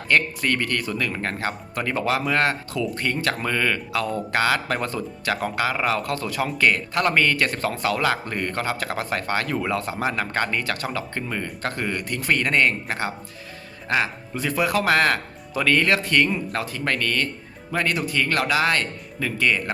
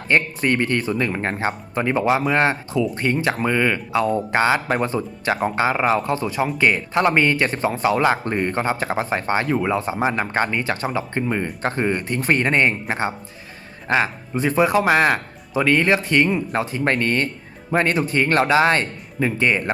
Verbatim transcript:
เอ็กซ์ ซี บี ที ศูนย์หนึ่ง เหมือนกันครับตัวนี้บอกว่าเมื่อถูกทิ้งจากมือเอาการ์ดใบบนสุดจากกองการ์ดเราเข้าสู่ช่องเกตถ้าเรามีเจ็ดสิบสองเสาหลักหรือกองทัพจักรพรรดิสายฟ้าอยู่เราสามารถนำการ์ดนี้จากช่องดรอปขึ้นมือก็คือทิ้งฟรีนั่นเองนะครับอ่ะลูซิเฟอร์เข้ามาตัวนี้เลือกทิ้งเราทิ้งใบนี้เมื่อนี้ถูกทิ้งเราได้หนึ่งเกต